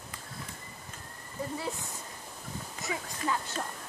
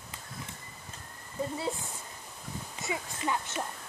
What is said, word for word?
in this trick snapshot.